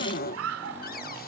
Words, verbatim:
(no speech)